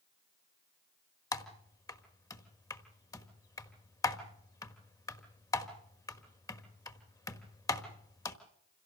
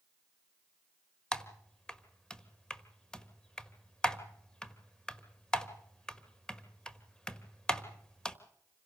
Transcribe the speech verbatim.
(no speech)